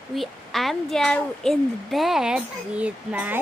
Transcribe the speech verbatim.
we I'm there in the bed with my